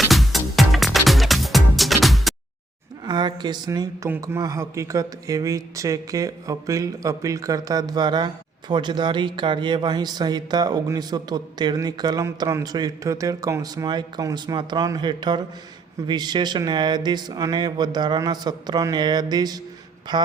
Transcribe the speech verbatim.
આ કેસની ટૂંકમાં હકીકત એવી છે કે અપીલ અપીલકર્તા દ્વારા ફોજદારી કાર્યવાહી સંહિતા ઓગણીસો તોતેરની કલમ ત્રણસો ઇઠ્યોતેર કૌંસમાં એક કૌંસમાં ત્રણ હેઠળ વિશેષ ન્યાયાધીશ અને વધારાના સત્ર ન્યાયાધીશ